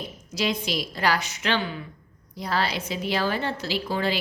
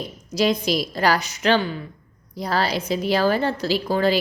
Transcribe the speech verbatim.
जैसे राष्ट्रम, यहाँ ऐसे दिया हुआ है ना त्रिकोण